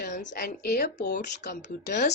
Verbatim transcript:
and airports, computers